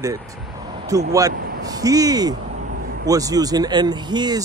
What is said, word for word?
to what he was using, and he is